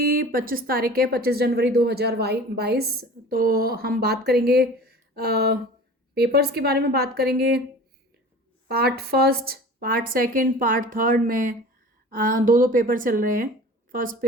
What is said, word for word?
पच्चीस तारीख है, पच्चीस जनवरी दो हज़ार बाईस। तो हम बात करेंगे आ, पेपर्स के बारे में बात करेंगे। Part first, part second, part third में आ, दो दो पेपर चल रहे हैं। फर्स्ट